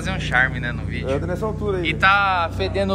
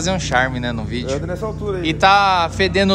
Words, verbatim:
Fazer um charme, né, no vídeo. Anda nessa altura aí. E tá fedendo